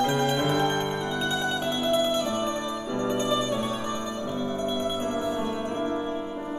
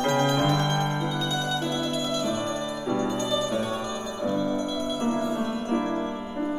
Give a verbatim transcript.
(no speech)